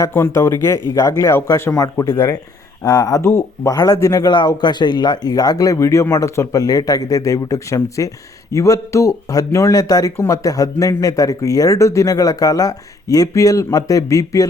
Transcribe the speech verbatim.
ಹಾಕುವಂಥವರಿಗೆ ಈಗಾಗಲೇ ಅವಕಾಶ ಮಾಡಿಕೊಟ್ಟಿದ್ದಾರೆ. ಅದು ಬಹಳ ದಿನಗಳ ಅವಕಾಶ ಇಲ್ಲ. ಈಗಾಗಲೇ ವಿಡಿಯೋ ಮಾಡೋದು ಸ್ವಲ್ಪ ಲೇಟ್ ಆಗಿದೆ, ದಯವಿಟ್ಟು ಕ್ಷಮಿಸಿ. ಇವತ್ತು ಹದಿನೇಳನೇ ತಾರೀಕು ಮತ್ತು ಹದಿನೆಂಟನೇ ತಾರೀಕು ಎರಡು ದಿನಗಳ ಕಾಲ ಎ ಪಿ ಎಲ್ ಮತ್ತು ಬಿ ಪಿ ಎಲ್